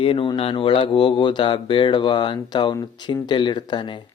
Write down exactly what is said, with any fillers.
ಏನು ನಾನು ಒಳಗೆ ಹೋಗೋದಾ ಬೇಡವಾ ಅಂತ ಅವನು ಚಿಂತೆಯಲ್ಲಿರ್ತಾನೆ.